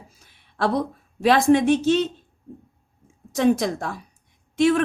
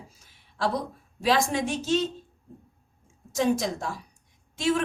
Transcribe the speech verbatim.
अब व्यास नदी की चंचलता, तीव्र